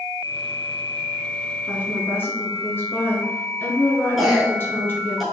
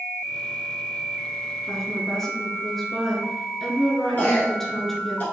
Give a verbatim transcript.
After my bicycle close by, and we arrived at the hotel to get